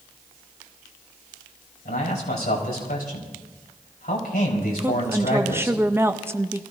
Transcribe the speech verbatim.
And I ask myself this question: how came these foreign stragglers? Until the sugar melts and be